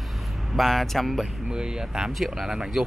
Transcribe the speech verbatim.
ba trăm bảy mươi tám triệu là lăn bánh rô.